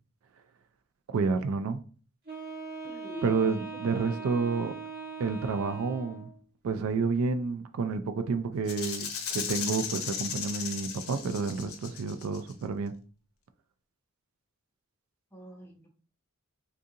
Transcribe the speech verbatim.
cuidarlo, ¿no? Pero de, de resto, el trabajo, pues ha ido bien con el poco tiempo que, que tengo, pues acompaña a mi papá, pero del resto ha sido todo súper bien. Ay, no.